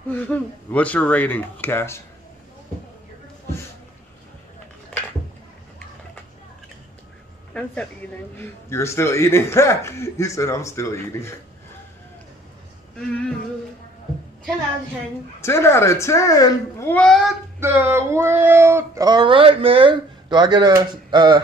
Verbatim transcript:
What's your rating, Cash? I'm still eating. You're still eating? He said I'm still eating. Mm, ten out of ten. ten out of ten? What the world? All right, man. Do I get a... Uh,